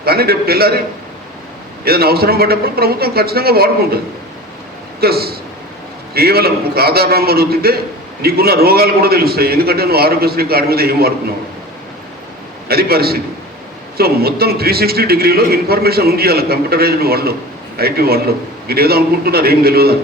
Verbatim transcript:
కానీ రేపు తెల్లారి ఏదైనా అవసరం పడ్డప్పుడు ప్రభుత్వం ఖచ్చితంగా వాడుకుంటుంది. బికాస్ కేవలం ఒక ఆధార్ నంబర్ ఉతితే నీకున్న రోగాలు కూడా తెలుస్తాయి, ఎందుకంటే నువ్వు ఆరోగ్యశ్రీ కార్డు మీద ఏం వాడుకున్నావు, అది పరిస్థితి. సో మొత్తం త్రీ సిక్స్టీ డిగ్రీలో ఇన్ఫర్మేషన్ ఉంది అలా కంప్యూటరైజ్డ్ వరల్డ్లో, ఐటీ వరల్డ్లో. మీరు ఏదో అనుకుంటున్నారు ఏం తెలియదు.